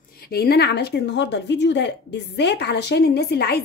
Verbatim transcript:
لان انا عملت النهارده الفيديو ده بالذات علشان الناس اللي عايزه